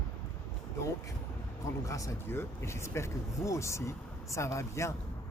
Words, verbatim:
Donc, rendons grâce à Dieu et j'espère que vous aussi, ça va bien.